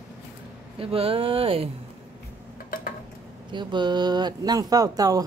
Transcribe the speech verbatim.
เจ้าเบิร์ดเจ้าเบิร์ดนั่งเฝ้าเตา